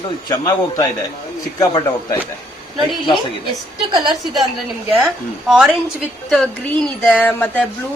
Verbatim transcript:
ಚೆನ್ನಾಗಿ ಹೋಗ್ತಾ ಇದೆ, ಸಿಕ್ಕಾಪಟ್ಟೆ ಹೋಗ್ತಾ ಇದೆ ನೋಡಿ. ಇಲ್ಲಿ ಎಷ್ಟು ಕಲರ್ಸ್ ಇದೆ ಅಂದ್ರೆ ನಿಮ್ಗೆ ಆರೆಂಜ್ ವಿತ್ ಗ್ರೀನ್ ಇದೆ, ಮತ್ತೆ ಬ್ಲೂ